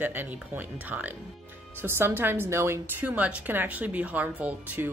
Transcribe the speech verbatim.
at any point in time. So sometimes knowing too much can actually be harmful to